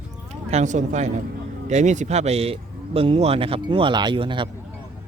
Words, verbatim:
ทางโซนควายนะครับเดี๋ยวมีสิบห้าไปเบิ่งงัวนะครับงัวหลายอยู่นะครับ